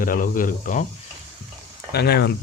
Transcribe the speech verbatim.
அளவுக்கு இருக்கட்டும். வெங்காயம் வந்து